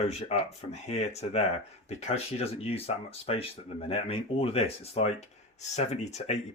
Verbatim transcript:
it up from here to there, because she doesn't use that much space at the minute. I mean, all of this, it's like seventy to eighty